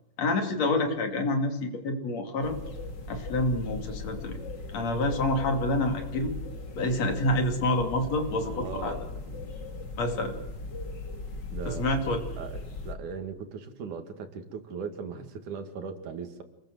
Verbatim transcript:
انا عن نفسي ده اقول لك حاجه، انا عن نفسي بحب مؤخرا افلام ومسلسلات زمان. انا الرئيس عمر حرب ده انا مأجله بقالي سنتين، عايز اسمعه لما افضى واظبط له قعده مثلا. انت ده سمعت ولا؟ آه، لا يعني كنت شفت له لقطات على تيك توك لغايه لما حسيت ان انا اتفرجت عليه الصراحه.